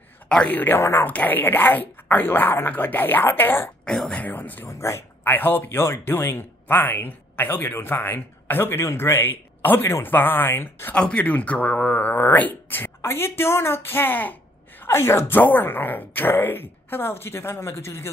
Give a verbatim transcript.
Are you doing okay today? Are you having a good day out there? I hope everyone's doing great. I hope you're doing fine. I hope you're doing fine. I hope you're doing great. I hope you're doing fine. I hope you're doing great. Are you doing okay? Are you doing okay? Hello,